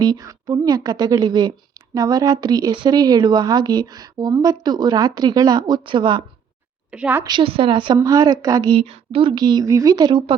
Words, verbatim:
ಪುಣ್ಯ ಕಥೆಗಳಿವೆ. ನವರಾತ್ರಿ ಹೆಸರೇ ಹೇಳುವ ಹಾಗೆ ಒಂಬತ್ತು ರಾತ್ರಿಗಳ ಉತ್ಸವ. ರಾಕ್ಷಸರ ಸಂಹಾರಕ್ಕಾಗಿ ದುರ್ಗಿ ವಿವಿಧ ರೂಪ